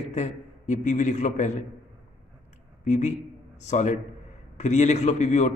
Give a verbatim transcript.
देखते हैं, ये पी बी लिख लो पहले, पी बी सॉलिड, फिर ये लिख लो पी बी ओ